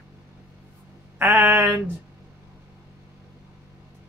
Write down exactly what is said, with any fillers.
And